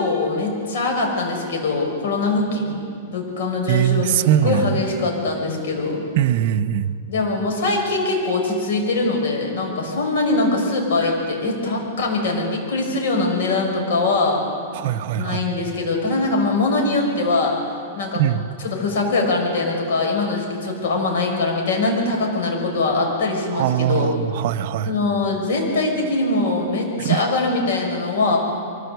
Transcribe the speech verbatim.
構めっちゃ上がったんですけど、コロナ復帰に物価の上昇すっごいそうなんや。激しかったんですけど、うんうんでももう最近結構落ち着いてるので、なんかそんなになんかスーパー行って、え、高っみたいなびっくりするような値段とかはうん。はいはいないんはですけど、ただなんかもう物によっては、なんかい。うん。ちょっと不作やからみたいなとか、今の時期ちょっとあんまないからみたいなんで高くなることはあったりしまあすけど、あ、はいはそい。の全体的にもうめっちゃ上がるみたいなのは